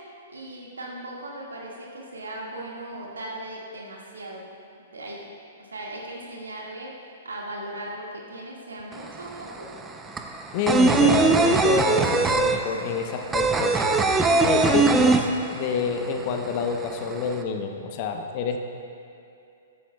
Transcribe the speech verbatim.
y tampoco me parece que sea bueno darle demasiado de ahí. O sea, hay que enseñarle a valorar lo que tiene, sea mucho. En ese aspecto de, en cuanto a la educación del niño, o sea, eres